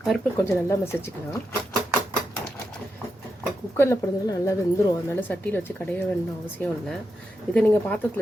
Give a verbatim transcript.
பருப்பு கொஞ்சம் நல்லா மசிச்சுக்கலாம். குக்கரில் போடுறதுனால நல்லா வெந்துடும், அதனால சட்டியில் வச்சு கடைய வேண்டிய அவசியம் இல்லை. இதை நீங்கள் பாத்திரத்தில்